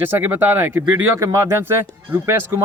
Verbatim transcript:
जैसा कि बता रहे हैं कि वीडियो के माध्यम से रुपेश कुमार